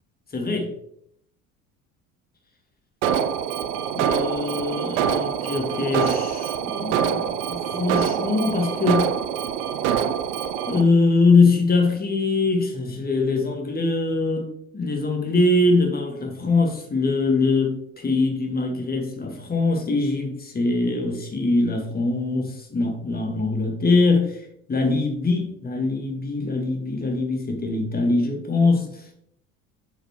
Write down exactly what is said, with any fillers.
C'est vrai. Euh, ok, ok. Franchement, parce que euh, le Sud-Afrique, c'est- c'est les Anglais, euh, les Anglais, le Maroc, la France, le, le pays du Maghreb, c'est la France, l'Égypte, c'est aussi la France, non, non, l'Angleterre, la Libye, la Libye, la Libye, la Libye, c'était l'Italie, je pense.